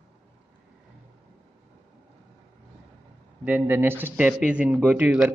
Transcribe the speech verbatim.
Then the next step is in go to your